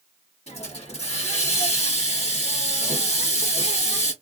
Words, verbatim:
(no speech)